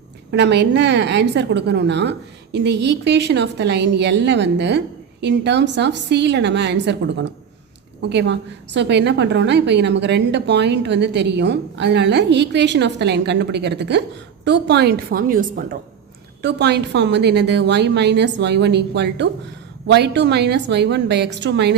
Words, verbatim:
இப்போ நம்ம என்ன ஆன்சர் கொடுக்கணும்னா இந்த ஈக்குவேஷன் ஆஃப் த லைன் எல்ல வந்து இன் டேர்ம்ஸ் ஆஃப் சியில் நம்ம ஆன்சர் கொடுக்கணும். ஓகேவா? ஸோ இப்போ என்ன பண்ணுறோன்னா இப்போ நமக்கு ரெண்டு பாயிண்ட் வந்து தெரியும். அதனால் ஈக்குவேஷன் ஆஃப் த லைன் கண்டுபிடிக்கிறதுக்கு டூ பாயிண்ட் ஃபார்ம் யூஸ் பண்ணுறோம். டூ பாயிண்ட் ஃபார்ம் வந்து என்னது? Y minus Y one equal to Y two minus Y one by X two minus